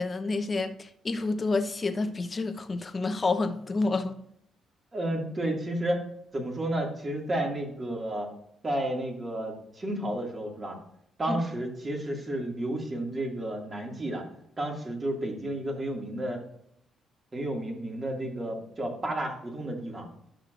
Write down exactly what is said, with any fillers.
觉得那些一夫多妻的比这个恐同的好很多。呃，对，其实怎么说呢？其实，在那个在那个清朝的时候，是吧？当嗯时其实是流行这个南记的，当时就是北京一个很有名的、很有名名的这个叫八大胡同的地方。